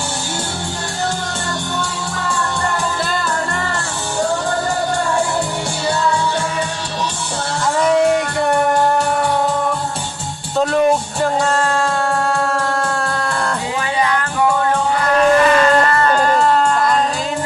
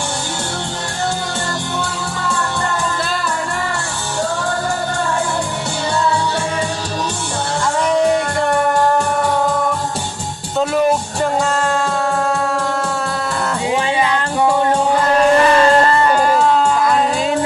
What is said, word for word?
Tulog na nga.